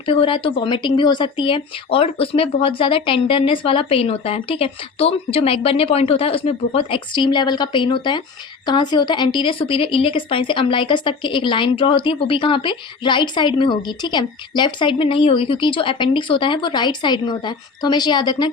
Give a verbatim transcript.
पे हो रहा है तो वॉमिटिंग भी हो सकती है और उसमें बहुत ज़्यादा टेंडरनेस वाला पेन होता है, ठीक है। तो जो मैक बर्नियर पॉइंट होता है उसमें बहुत एक्सट्रीम लेवल का पेन होता है। कहाँ से होता है? एंटीरियर सुपीरियर इलियक स्पाइन से अम्बलाइकस तक के एक लाइन ड्रॉ होती है, वो भी कहाँ पे? राइट साइड में होगी, ठीक है। लेफ्ट साइड में नहीं होगी क्योंकि जो अपेंडिक्स होता है वो राइट साइड में होता है। तो हमेशा याद रखना